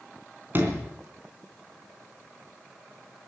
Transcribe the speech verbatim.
(no speech)